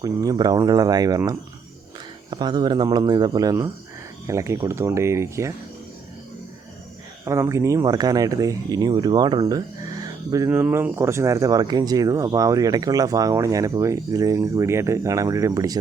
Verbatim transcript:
കുഞ്ഞ് ബ്രൗൺ കളറായി വരണം. അപ്പോൾ അതുവരെ നമ്മളൊന്ന് ഇതേപോലെ ഒന്ന് ഇളക്കി കൊടുത്തുകൊണ്ടേയിരിക്കുക. അപ്പോൾ നമുക്ക് ഇനിയും വറുക്കാനായിട്ട് ദേ ഇനിയും ഒരുപാടുണ്ട്. അപ്പോൾ ഇത് നമ്മൾ കുറച്ച് നേരത്തെ വറുക്കുകയും ചെയ്തു. അപ്പോൾ ആ ഒരു ഇടയ്ക്കുള്ള ഭാഗമാണ് ഞാനിപ്പോൾ ഇതിൽ നിങ്ങൾക്ക് വീഡിയോ ആയിട്ട് കാണാൻ വേണ്ടിയിട്ട് പിടിച്ചത്.